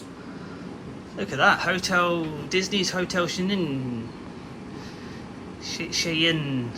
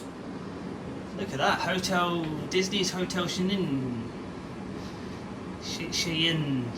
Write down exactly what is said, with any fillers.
Look at that, Hotel Disney's Hotel Shein. Shein.